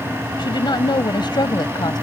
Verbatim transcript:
She did not know what a struggle it cost